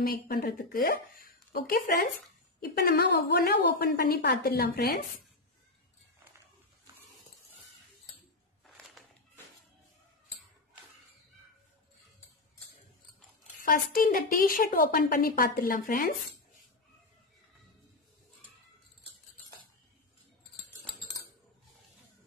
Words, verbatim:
Make பண்றதுக்கு. Okay friends, இப்போ நம்ம ஒவ்வொன்றா ஓபன் பண்ணி பார்த்துடலாம் ஃப்ரெண்ட்ஸ். ஃபர்ஸ்ட் இந்த டி-ஷர்ட் ஓபன் பண்ணி பார்த்துடலாம் ஃப்ரெண்ட்ஸ்.